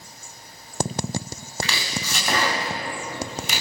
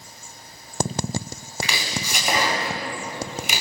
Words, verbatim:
(no speech)